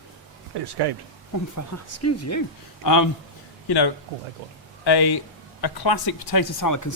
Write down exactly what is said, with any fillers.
It escaped. Oh, excuse you. Um, you know, oh my God. a a classic potato salad can